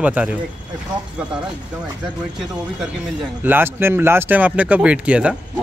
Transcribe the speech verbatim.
बता रहे हो? अप्रॉक्स बता रहा, एकदम एग्जैक्ट वेट चाहिए तो वो भी करके मिल जाएगा। लास्ट टाइम लास्ट टाइम आपने कब वेट किया था?